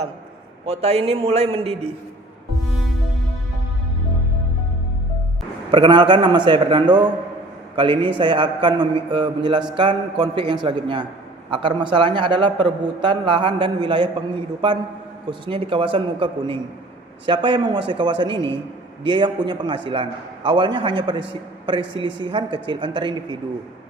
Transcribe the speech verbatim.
Kota ini mulai mendidih. Perkenalkan, nama saya Fernando. Kali ini saya akan menjelaskan konflik yang selanjutnya. Akar masalahnya adalah perebutan lahan dan wilayah penghidupan, khususnya di kawasan Muka Kuning. Siapa yang menguasai kawasan ini? Dia yang punya penghasilan. Awalnya hanya perselisihan kecil antar individu.